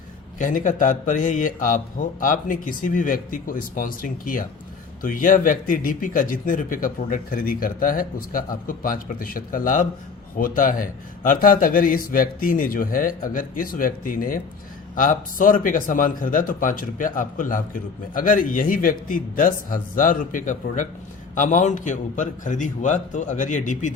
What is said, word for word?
कहने का तात्पर्य है ये आप हो, आपने किसी भी व्यक्ति को स्पॉन्सरिंग किया तो यह व्यक्ति डीपी का जितने रुपए का प्रोडक्ट खरीदी करता है उसका आपको पाँच प्रतिशत का लाभ होता है। अर्थात अगर इस व्यक्ति ने जो है अगर इस व्यक्ति ने आप सौ रुपये का सामान खरीदा तो पाँच रुपया आपको लाभ के रूप में। अगर यही व्यक्ति दस हजार रुपये का प्रोडक्ट अमाउंट के ऊपर खरीदी हुआ तो अगर ये डीपी